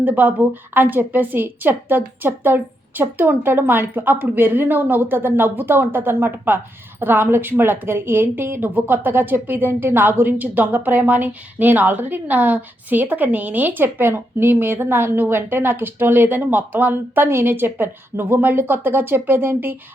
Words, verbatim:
బాబు అని చెప్పేసి చెప్తా చెప్తా చెప్తూ ఉంటాడు మాణిక్యం. అప్పుడు వెర్రి నవ్వు నవ్వుతుందని నవ్వుతూ ఉంటుంది అనమాట ప రామలక్ష్మణుల అత్తగారు. ఏంటి నువ్వు కొత్తగా చెప్పేదేంటి నా గురించి దొంగ ప్రేమ అని? నేను ఆల్రెడీ నా సీతకి నేనే చెప్పాను నీ మీద నా నువ్వంటే నాకు ఇష్టం లేదని మొత్తం అంతా నేనే చెప్పాను. నువ్వు మళ్ళీ కొత్తగా చెప్పేదేంటి